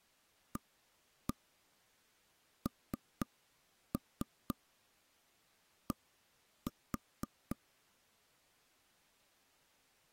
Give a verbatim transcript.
(no speech)